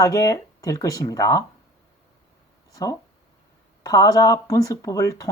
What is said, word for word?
하게 될 것입니다. 그래서 파자 분석법을 통해